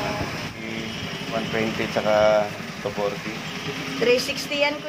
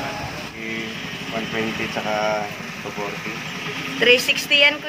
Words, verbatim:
one twenty tsaka two forty. three sixty yan.